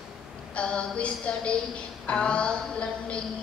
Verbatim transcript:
Uh, we study uh, learning